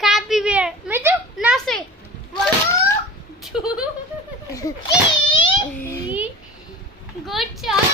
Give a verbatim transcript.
Happy bear. Mithu, now say. One, two, three. Good job.